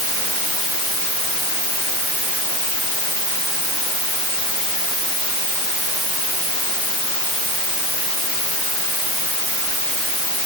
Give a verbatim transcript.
(no speech)